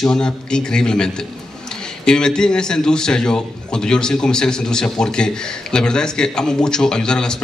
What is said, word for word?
funciona increíblemente. Y me metí en esa industria yo, cuando yo recién comencé en esa industria, porque la verdad es que amo mucho ayudar a las personas.